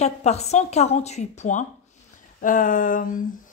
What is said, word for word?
quatre par cent quarante-huit points. Euh,